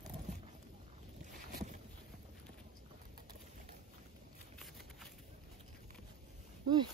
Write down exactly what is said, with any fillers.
Uy.